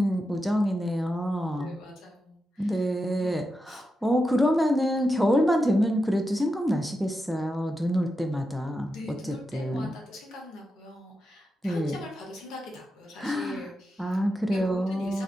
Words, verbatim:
음 네 우정이네요. 맞아요. 네. 어 그러면은 겨울만 되면 그래도 생각나시겠어요, 눈 올 때마다 네. 눈 올 어쨌든. 때마다도 생각나고요. 네. 현생을 봐도 생각이 나고요 사실. 아 이게 모든 일상 그래요.